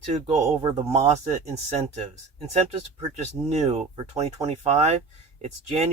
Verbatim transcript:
to go over the Mazda incentives. Incentives to purchase new for twenty twenty-five. It's January